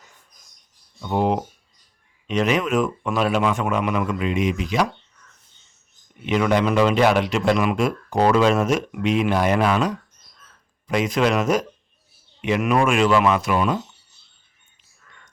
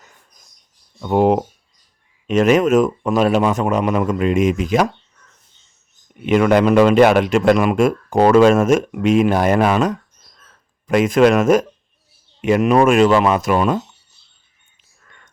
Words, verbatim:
അപ്പോൾ ഇതിടെ ഒരു ഒന്നോ രണ്ടോ മാസം കൂടെ ആകുമ്പോൾ നമുക്ക് ബ്രീഡ് ചെയ്യിപ്പിക്കാം. ഈ ഒരു ഡയമണ്ട് ഡോവിൻ്റെ അഡൽറ്റ് പേര് നമുക്ക് കോഡ് വരുന്നത് ബി നയൻ ആണ്. പ്രൈസ് വരുന്നത് എണ്ണൂറ് രൂപ മാത്രമാണ്.